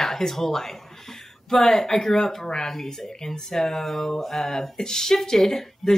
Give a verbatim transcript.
his whole life. But I grew up around music, and so uh, it shifted the